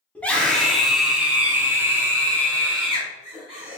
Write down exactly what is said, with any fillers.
(no speech)